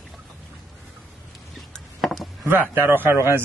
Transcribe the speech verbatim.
و در آخر روغن